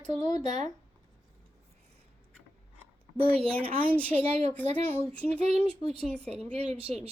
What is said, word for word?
Toluğu da böyle, yani aynı şeyler yok. Zaten o üçüncü seriymiş, bu üçüncü seriymiş. Öyle bir şeymiş.